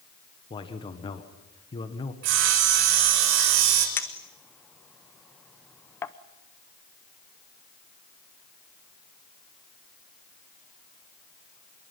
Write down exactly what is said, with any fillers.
Why, you don't know. You have no...